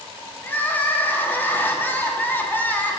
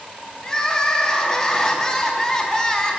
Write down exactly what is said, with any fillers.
(no speech)